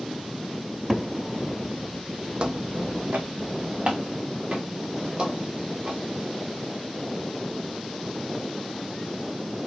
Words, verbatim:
(no speech)